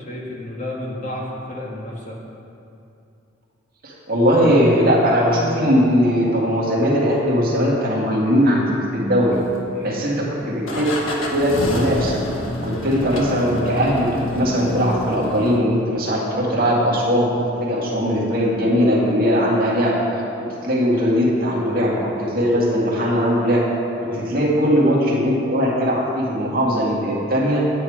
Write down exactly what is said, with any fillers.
شايف إنه ده من ضعف الفرق المنافسة؟ والله لا، انا بشوف ان طب ما هو زمان الاهلي والزمالك كانوا مهيمنين في في الدوري، بس انت كنت بتحب المنافسه. كنت انت مثلا كاهلي كنت مثلا تلعب في الاقاليم، كنت مثلا تروح تلعب اسوان، كنت تلاقي اسوان من الفرق الجميله واللي عندها لعب، كنت تلاقي بوترديد عنده لعب، كنت تلاقي غزل المحله عنده لعب، كنت تلاقي كل ماتش اللي انت رايح تلعب فيه في المحافظه الثانيه